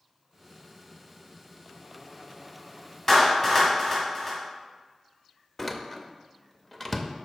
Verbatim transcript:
(no speech)